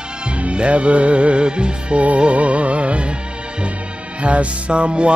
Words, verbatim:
Never before has someone